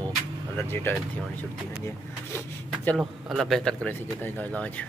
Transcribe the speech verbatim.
Allergy type थी होनी छुट्टी नहीं है। चलो अल्लाह बेहतर करे सी जता इलाज।